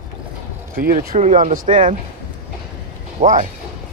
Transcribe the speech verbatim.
for you to truly understand why.